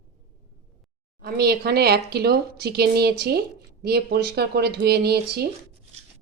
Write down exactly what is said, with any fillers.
আমি এখানে এক কিলো চিকেন নিয়েছি, দিয়ে পরিষ্কার করে ধুয়ে নিয়েছি।